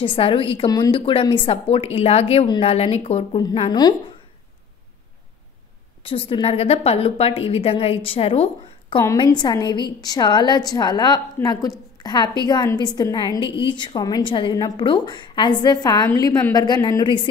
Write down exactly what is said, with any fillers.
చేశారు. ఇక ముందు కూడా మీ సపోర్ట్ ఇలాగే ఉండాలని కోరుకుంటున్నాను. చూస్తున్నారు కదా, పళ్ళు పాట్ ఈ విధంగా ఇచ్చారు. కామెంట్స్ అనేవి చాలా చాలా నాకు హ్యాపీగా అనిపిస్తున్నాయండి ఈచ్ కామెంట్ చదివినప్పుడు. యాజ్ ఎ ఫ్యామిలీ మెంబర్గా నన్ను రిసీవ్